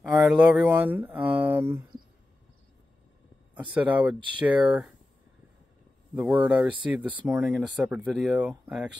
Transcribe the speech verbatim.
All right, hello everyone. Um, I said I would share the word I received this morning in a separate video. I actually